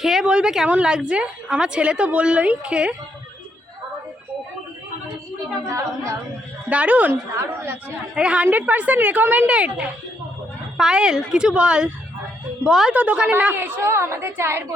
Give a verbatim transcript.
খেয়ে বলবে কেমন লাগছে। আমার ছেলে তো বললোই খেয়ে দারুণ, এই হান্ড্রেড পার্সেন্ট রেকমেন্ডেড। পায়েল কিছু বল বল তো দোকানে না এসো আমাদের চায়ের